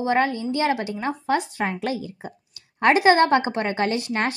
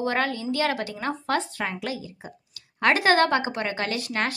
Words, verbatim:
Overall இந்தியாவில் பார்த்தீங்கன்னா first ரேங்க்ல இருக்கு. அடுத்ததாக பார்க்க போகிற காலேஜ் நேஷனல்